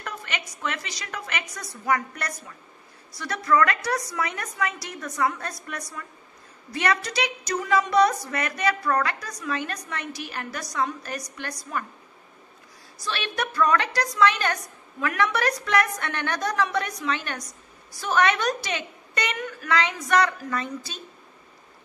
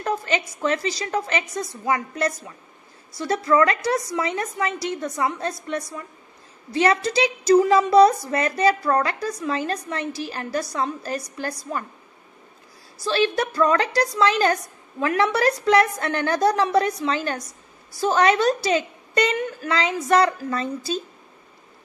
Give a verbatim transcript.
of x, coefficient of x is one plus one. So the product is minus ninety, the sum is plus one. We have to take two numbers where their product is minus ninety and the sum is plus one. So if the product is minus, one number is plus and another number is minus. So I will take ten nines are ninety.